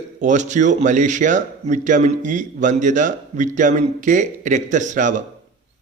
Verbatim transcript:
Osteomalacia, vitamin E വന്ധ്യത, vitamin K രക്തസ്രാവം.